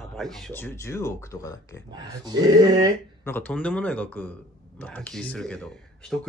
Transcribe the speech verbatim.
やばいっしょ。じゅうおくとかだっけ。ええー、なんかとんでもない額だった気するけど。